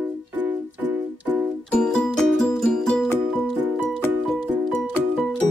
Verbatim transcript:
(no speech)